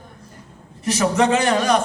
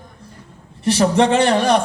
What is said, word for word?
की शब्द काळे ह्याला